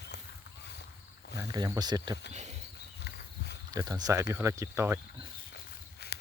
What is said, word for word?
งานก็ยังบ่เสร็จครับเดี๋ยวตอนสายมีภารกิจต่อ